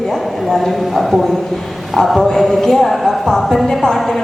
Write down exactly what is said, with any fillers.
എല്ലാവരും പോയി. അപ്പോൾ എനിക്ക് പാപ്പൻ്റെ പാട്ടുകൾ